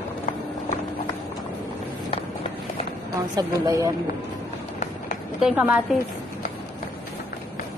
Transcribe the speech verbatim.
Oh, sa gulayan. Ito yung kamatis.